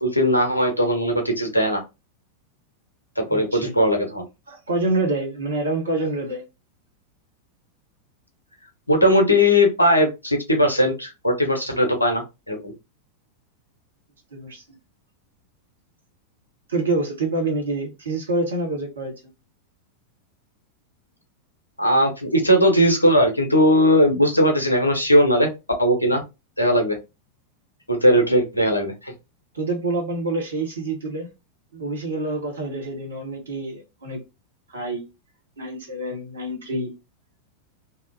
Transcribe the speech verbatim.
Fulfil না হয় তখন মনে কর থিসিস দেয় না, তারপরে প্রজেক্ট করা লাগে। তখন কয়জনরে দেয়, মানে अराउंड কয়জনরে দেয়? মোটামুটি পায় সিক্সটি পার্সেন্ট, ফর্টি পার্সেন্ট হয়তো পায় না, এরকম। বুঝতে পারছি। তোর কি অবস্থা, তুই পাবি নাকি? থিসিস করেছ না প্রজেক্ট করেছ? আহ ইচ্ছা তো থিসিস করার, কিন্তু বুঝতে পারতেছি না, এখনো শিওর না রে, পাবো কিনা দেখা লাগবে, করতে রুটিন দেখা লাগবে। তোদের পোলাপান বলে সেই সিজি তুলে, অভিষেকের লগে কথা হইলো সেদিন, ওর নাকি অনেক high nine seven nine three